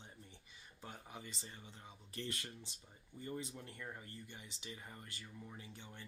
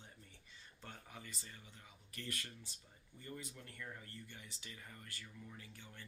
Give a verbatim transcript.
let me. But obviously I have other obligations, but we always want to hear how you guys did. How is your morning going?